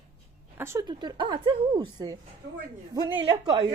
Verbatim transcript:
А що тут? А, це гуси. Вони лякають.